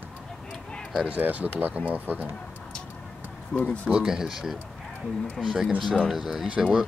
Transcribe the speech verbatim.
Had his ass looking like a motherfucking... Looking his shit. Shaking the shit out of his ass. You said what?